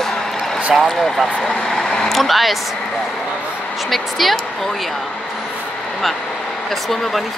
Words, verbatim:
Sahne, Waffe. Und Eis. Ja. Schmeckt's dir? Oh ja. Immer. Das wollen wir aber nicht